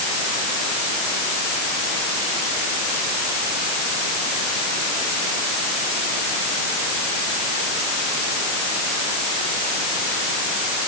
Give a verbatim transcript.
(no speech)